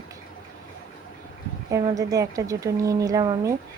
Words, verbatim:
এর মধ্যে দিয়ে একটা জুটো নিয়ে নিলাম আমি।